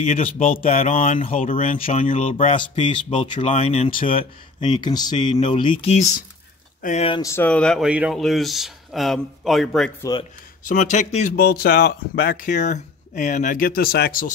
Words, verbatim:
You just bolt that on, hold a wrench on your little brass piece, bolt your line into it, and you can see no leakies. And so that way you don't lose um, all your brake fluid. So I'm going to take these bolts out back here and uh, get this axle